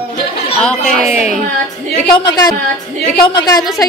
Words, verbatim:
Okay. Ikaw magkano? Ikaw magkano sa